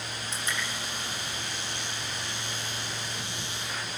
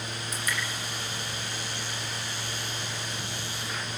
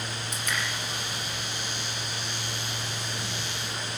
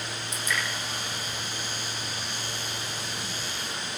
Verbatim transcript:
(no speech)